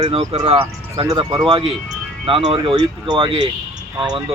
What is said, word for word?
ನೌಕರರ ಸಂಘದ ಪರವಾಗಿ ನಾನು ಅವರಿಗೆ ವೈಯಕ್ತಿಕವಾಗಿ ಒಂದು